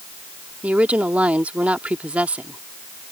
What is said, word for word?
The original lines were not prepossessing.